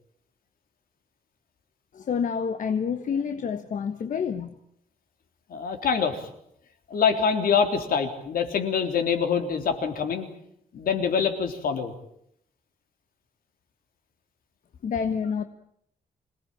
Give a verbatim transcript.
So now, and you feel it responsible? Uh, kind of. Like I'm the artist type that signals a neighborhood is up and coming, then developers follow. Then you know